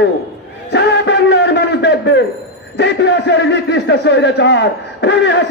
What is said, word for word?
সারা বাংলার মানুষ দেখবে যে ইতিহাসের নিকৃষ্ট স্বৈরাচার